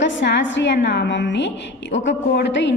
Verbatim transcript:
ఒక శాస్త్రీయ నామంని ఒక కోడ్తో